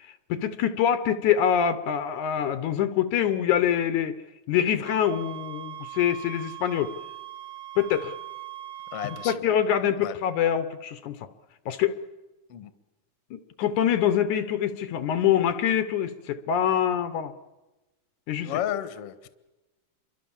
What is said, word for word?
Peut-être que toi, tu étais dans un côté où il y a les, les, les riverains, où c'est c'est les Espagnols. Peut-être. Ouais, C'est pour ça qu'ils possible. regardent un peu de Ouais. travers ou quelque chose comme ça. Parce que Mm. quand on est dans un pays touristique, normalement, on accueille les touristes. C'est pas. Voilà. Et je sais pas. Ouais, je,